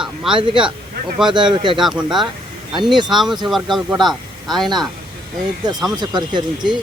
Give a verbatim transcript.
మాదిగ ఉపాధ్యాయులకే కాకుండా అన్ని సామాజిక వర్గాలు కూడా ఆయన సమస్య పరిష్కరించి